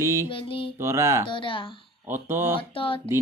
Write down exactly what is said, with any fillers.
Tora otot